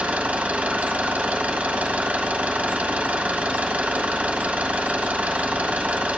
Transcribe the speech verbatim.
(no speech)